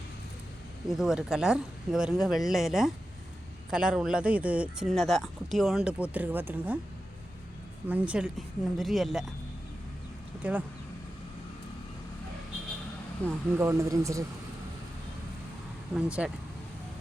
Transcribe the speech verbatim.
இது ஒரு கலர். இங்கே வருங்க வெள்ளையில் கலர் உள்ளது. இது சின்னதாக குட்டியோண்டு பூத்துருக்கு பார்த்துருங்க. மஞ்சள் இன்னும் விரியல்ல ஓகேவா. இங்கே ஒன்று விரிஞ்சிருக்கு மஞ்சள்.